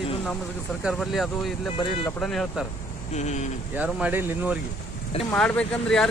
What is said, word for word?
ಇದು ನಮ್ಮ ಸರ್ಕಾರ ಬರ್ಲಿ ಅದು ಇಲ್ಲೇ ಬರೀ ಲಪಡನೆ ಹೇಳ್ತಾರೆ, ಯಾರು ಮಾಡಿಲ್ಲ ಇನ್ನೂವರೆಗೆ. ಮಾಡ್ಬೇಕಂದ್ರೆ ಯಾರು